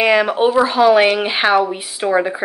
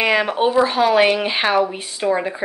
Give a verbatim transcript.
I am overhauling how we store the